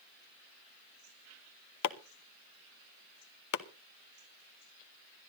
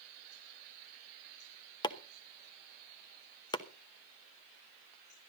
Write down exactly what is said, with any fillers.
(no speech)